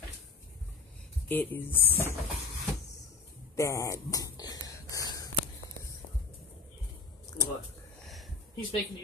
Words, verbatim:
It is bad. What? He's making you